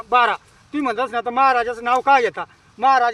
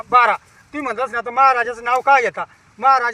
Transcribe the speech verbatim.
बारा. तुम्ही म्हणताच ना आता महाराजाचं नाव काय घेता महाराज